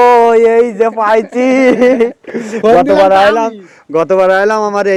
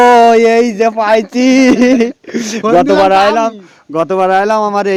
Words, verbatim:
এই যে পাইছি, গতবার আইলাম গতবার আইলাম আমার